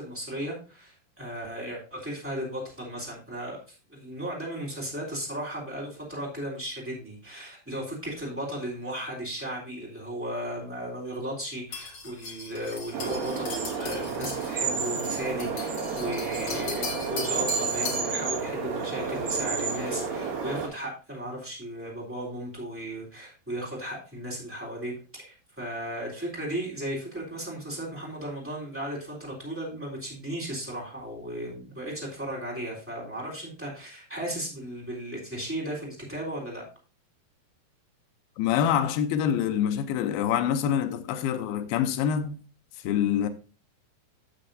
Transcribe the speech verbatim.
المصرية. آه يعني لطيف فهد البطل مثلا، أنا النوع ده من المسلسلات الصراحة بقاله فترة كده مش شاددني، اللي هو فكرة البطل الموحد الشعبي اللي هو ما, ما بيغلطش، وال- واللي هو البطل اللي الناس بتحبه مثالي، وملوش غلطة فاهم، وبيحاول يحل المشاكل ويساعد الناس وياخد حق معرفش باباه ومامته، وي- وياخد حق الناس اللي حواليه. فالفكرة دي زي فكرة مثلا مسلسلات محمد رمضان اللي قعدت فترة طويلة ما بتشدنيش الصراحة، ومبقتش أتفرج عليها. فمعرفش أنت حاسس بال- بالكلاشيه ده في الكتابة ولا لأ؟ ما هو علشان كده ال- المشاكل، هو يعني مثلا انت في اخر كام سنه في